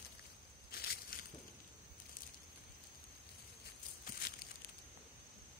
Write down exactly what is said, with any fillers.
(no speech)